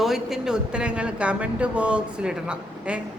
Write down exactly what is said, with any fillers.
ചോദ്യത്തിൻ്റെ ഉത്തരങ്ങൾ കമൻറ്റ് ബോക്സിലിടണം. ഏ